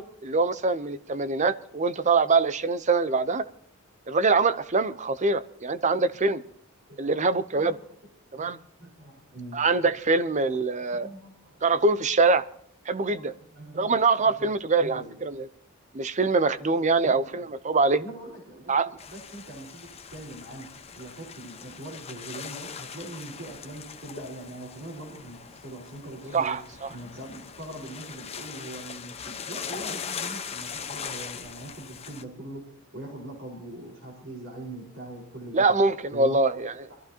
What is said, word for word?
اللي هو مثلا من الثمانينات وانت طالع بقى ال عشرين سنه اللي بعدها، الراجل عمل افلام خطيره. يعني انت عندك فيلم الارهاب والكباب، تمام، عندك فيلم كراكون في الشارع، بحبه جدا رغم انه يعتبر فيلم تجاري على فكره، مش فيلم مخدوم يعني او فيلم متعوب عليه. صح صح. مستغرب الناس اللي بتقول هو ده كله وياخد لقب ومش عارف ايه زعيم وبتاع وكل. لا ممكن والله، يعني